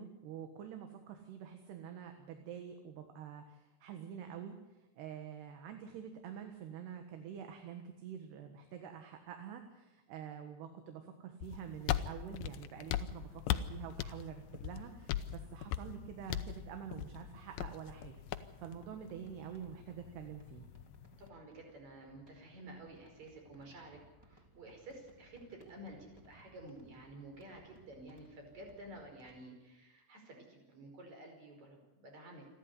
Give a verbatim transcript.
وكل ما افكر فيه بحس ان انا بتضايق وببقى حزينه قوي. آه عندي خيبه امل في ان انا كان ليا احلام كتير محتاجه احققها، آه وكنت بفكر فيها من الاول، يعني بقالي فتره بفكر فيها وبحاول ارتب لها، بس حصل لي كده خيبه امل ومش عارفه احقق ولا حاجه، فالموضوع مضايقني قوي ومحتاجه اتكلم فيه. طبعا بجد انا متفهمه قوي احساسك ومشاعرك، واحساس خيبه الامل دي بتبقى حاجه م- يعني موجعه جدا يعني، فبجد انا يعني حاسه بيكي من كل قلبي وبدعمك.